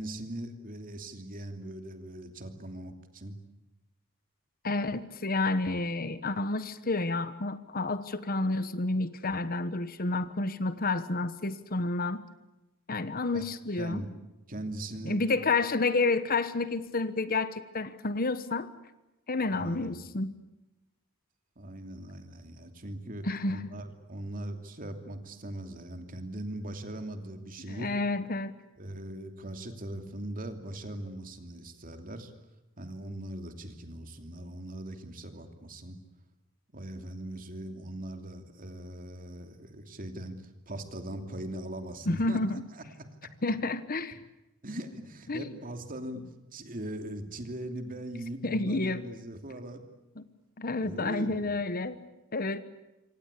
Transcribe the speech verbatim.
Kendisini böyle esirgeyen, böyle böyle çatlamamak için. Evet yani anlaşılıyor ya. A- Az çok anlıyorsun mimiklerden, duruşundan, konuşma tarzından, ses tonundan. Yani Ha, anlaşılıyor. kend, kendisini E, Bir de karşındaki evet karşındaki insanı bir de gerçekten tanıyorsan hemen evet, anlıyorsun. aynen aynen ya. Çünkü onlar onlar şey yapmak istemezler. Yani kendilerinin başaramadığı bir şeyi Evet, evet. e, karşı tarafın da başarmamasını isterler. Hani onlar da çirkin olsunlar, onlara da kimse bakmasın. Vay efendime söyleyeyim, onlar da e, şeyden, pastadan payını alamasın. Hep pastanın çi- e, çileğini ben yiyeyim, onlar İyiyim. yemesin falan. Evet, Öyle aynen mi? öyle. Evet.